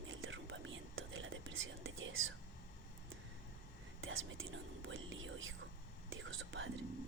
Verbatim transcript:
el derrumbamiento de la depresión de yeso. Te has metido en un buen lío, hijo, dijo su padre.